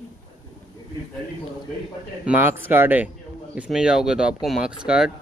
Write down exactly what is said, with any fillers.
marks card है, इसमें जाओगे तो आपको मार्क्स कार्ड